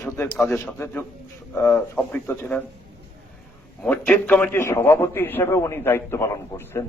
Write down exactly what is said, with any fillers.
কাজের সাথে সম্পৃক্ত ছিলেন। মসজিদ কমিটির সভাপতি হিসেবে উনি দায়িত্ব পালন করছেন।